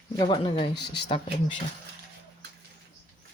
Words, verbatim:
Gawa na guys, stuck rin mo siya.